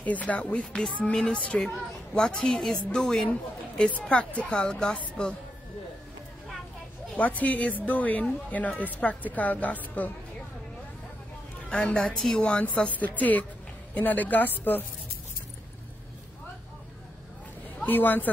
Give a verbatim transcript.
is that with this ministry, what he is doing is practical gospel. What he is doing, you know, is practical gospel. And that he wants us to take, you know, the gospel. He wants us